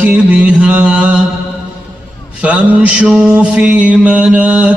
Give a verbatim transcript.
بها فامشوا في مناكبها